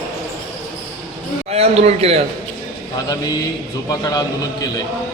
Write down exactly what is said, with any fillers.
काय आंदोलन केले आज? आज आम्ही झोपाकाळ आंदोलन केलंय.